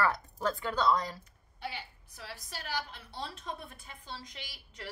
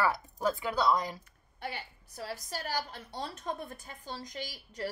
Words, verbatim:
Alright, let's go to the iron. Okay, so I've set up, I'm on top of a Teflon sheet, just